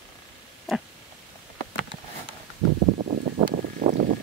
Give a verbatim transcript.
(no speech)